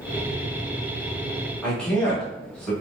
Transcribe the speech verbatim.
I can't.